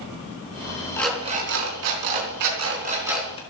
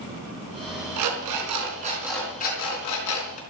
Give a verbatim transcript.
(no speech)